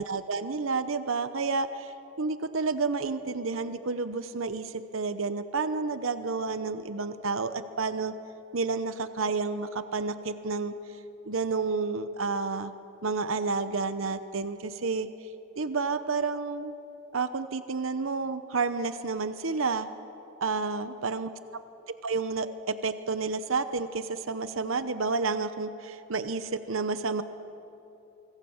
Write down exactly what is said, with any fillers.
alaga nila, 'di ba? Kaya hindi ko talaga maintindihan, hindi ko lubos maisip talaga na paano nagagawa ng ibang tao at paano nila nakakayang makapanakit ng gano'ng, ah, mga alaga natin. Kasi 'di ba parang, ah, kung titingnan mo harmless naman sila, ah, parang mas mabuti pa yung na epekto nila sa'tin kaysa sa masama, 'di ba? Wala nga akong maisip na masama